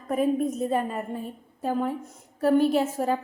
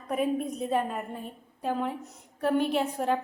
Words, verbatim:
आतपर्यंत भिजले जाणार नाहीत. त्यामुळे कमी गॅसवर